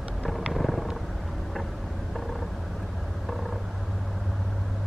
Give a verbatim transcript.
(no speech)